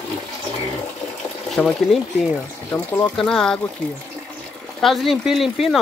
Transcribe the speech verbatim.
Estamos aqui limpinho, ó. Estamos colocando a água aqui, ó. Caso limpinho, limpinho não.